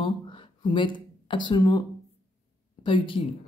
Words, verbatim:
vous m'êtes absolument pas utile.